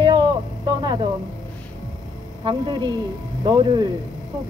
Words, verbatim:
헤어 떠나던 밤들이 너를 속여